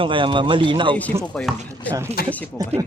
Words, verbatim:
Kaya malinaw. Naisip mo pa yun? Naisip mo pa yun?